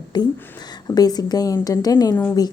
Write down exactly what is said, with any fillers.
బేసిక్గా ఏంటంటే నేను వీక్